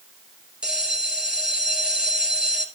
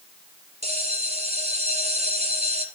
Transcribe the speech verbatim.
(no speech)